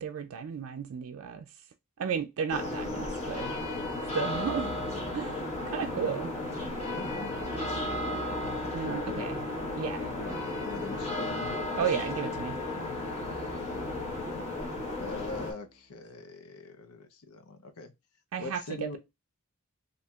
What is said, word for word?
there were diamond mines in the U S. I mean, they're not diamonds, but still kind of cool. Okay, yeah. Oh yeah, give it to me. Okay, where did I see that one? Okay. I Let's have to get the...